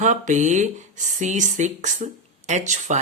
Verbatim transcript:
यहाँ पे C six H five